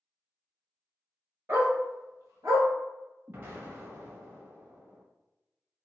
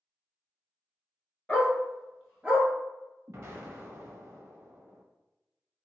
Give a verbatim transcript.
(no speech)